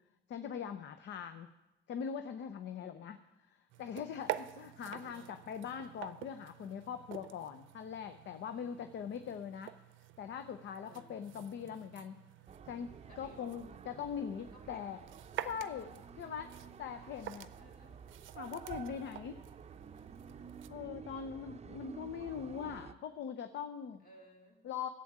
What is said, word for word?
ฉันจะพยายามหาทางฉันไม่รู้ว่าฉันจะทำยังไงหรอกนะแต่ฉันจะหาทางกลับไปบ้านก่อนเพื่อหาคนในครอบครัวก่อนขั้นแรกแต่ว่าไม่รู้จะเจอไม่เจอนะแต่ถ้าสุดท้ายแล้วเขาเป็นซอมบี้แล้วเหมือนกันฉันก็คงจะต้องหนีแต่ใช่ใช่ไหมแต่เพนเนี่ยถามว่าเพนไปไหนเออตอนมันมันก็ไม่รู้อ่ะก็คงจะต้องรอ